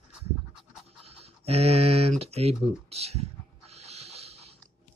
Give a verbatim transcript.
and a boot.